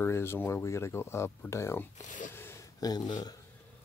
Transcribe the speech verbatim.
is and where we got to go up or down. And uh,